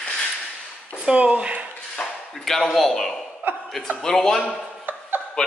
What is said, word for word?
So we've got a wall though. It's a little one.